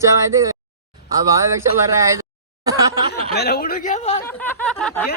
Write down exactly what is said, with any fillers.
माहिती भावापेक्षा बरं आहे. उडू घ्या